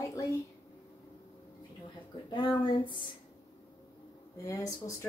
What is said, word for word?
Lightly. If you don't have good balance, this will stretch.